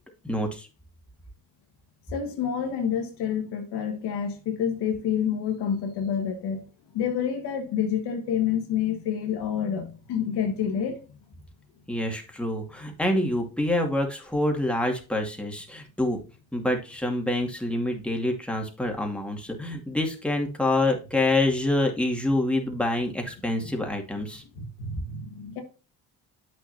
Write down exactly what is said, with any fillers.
notes. Some small vendors still prefer cash because they feel more comfortable with it. They worry that digital payments may fail or get delayed. Yes, true. And U P I works for large purchases too, but some banks limit daily transfer amounts. This can cause cash uh, issue with buying expensive items.